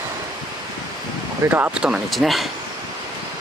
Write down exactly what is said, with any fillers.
これがアプトの道ね。